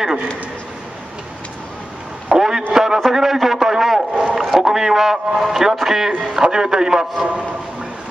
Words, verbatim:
こういった情けない状態を国民は気がつき始めています。